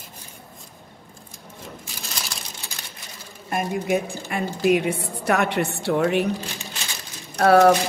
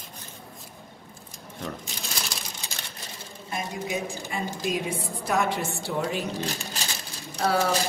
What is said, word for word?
and you get and they start restoring. Uh,